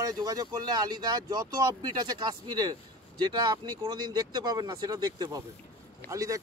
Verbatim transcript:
যোগাযোগ করলে আলিদা যত আপডেট আছে কাশ্মীরের, যেটা আপনি কোনোদিন দেখতে পাবেন না সেটা দেখতে পাবেন। আলিদা